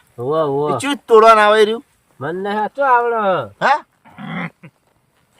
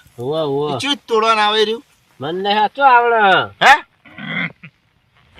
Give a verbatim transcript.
ઓવા ઓવા ચૂત તોડવાના આવે રહ્યું મને હાચો આવડે હે